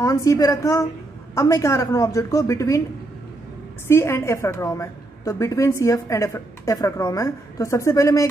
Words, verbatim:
On सी पे रखा, अब मैं कहाँ रख रहा हूँ ऑब्जेक्ट को, बिटवीन सी एंड एफ रख रहा हूँ मैं, तो between C F and F F रख रहा हूँ मैं। तो सबसे पहले मैं